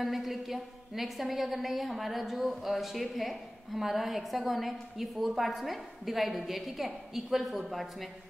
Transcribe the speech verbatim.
हमने क्लिक किया। नेक्स्ट हमें क्या करना है, ये हमारा जो शेप है, हमारा हेक्सागोन है, ये फोर पार्ट्स में डिवाइड हो गया है, ठीक है, इक्वल फोर पार्ट्स में।